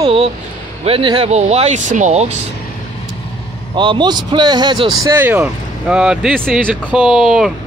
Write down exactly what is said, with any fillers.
When you have a white smokes, uh, most place has a sale. Uh, this is called